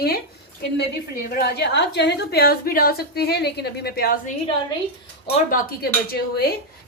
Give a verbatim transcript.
इनमें भी फ्लेवर आ जाए। आप चाहे तो प्याज भी डाल सकते हैं, लेकिन अभी मैं प्याज नहीं डाल रही। और बाकी के बचे हुए